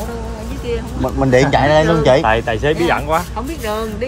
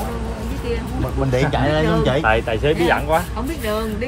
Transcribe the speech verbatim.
Mình điện chạy lên luôn chị. Tài tài xế bí ẩn quá. Không biết đường đi.